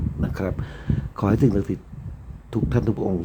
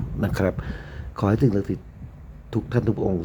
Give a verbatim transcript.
นะครับขอให้สิ่งศักดิ์สิทธิ์ทุกท่านทุกองค์